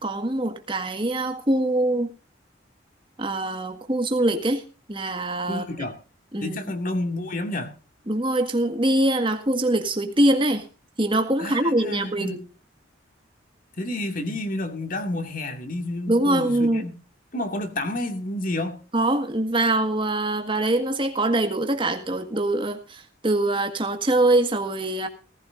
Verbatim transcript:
có một cái ờ, khu ờ, khu du lịch ấy Du là lịch à? ừ, Thế chắc là đông vui lắm nhỉ? đúng rồi, chúng đi là khu du lịch Suối Tiên ấy thì nó cũng khá là gần nhà À, mình. thế thì phải đi, bây giờ đang mùa hè phải đi Đúng khu rồi, Suối Tiên. Nhưng mà có được tắm hay gì không? có vào à, vào đấy nó sẽ có đầy đủ tất cả kiểu đồ ờ, từ à, trò chơi rồi